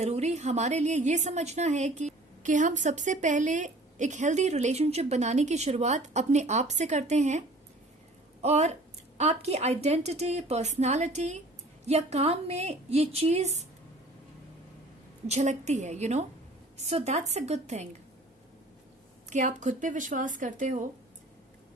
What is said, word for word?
जरूरी हमारे लिए ये समझना है कि कि हम सबसे पहले एक हेल्दी रिलेशनशिप बनाने की शुरुआत अपने आप से करते हैं और आपकी आइडेंटिटी, पर्सनालिटी या काम में ये चीज झलकती है, you know, so that's a good thing कि आप खुद पे विश्वास करते हो